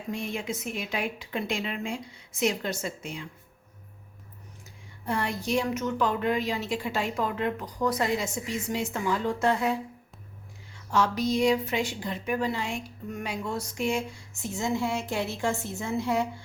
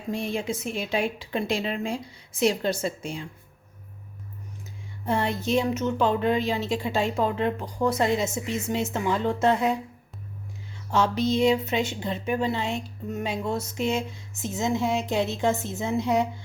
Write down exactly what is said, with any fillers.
में या किसी एयरटाइट कंटेनर में सेव कर सकते हैं। आ, ये अमचूर पाउडर यानी कि खटाई पाउडर बहुत सारी रेसिपीज़ में इस्तेमाल होता है। आप भी ये फ्रेश घर पे बनाएं। मैंगोज़ के सीज़न है, कैरी का सीज़न है,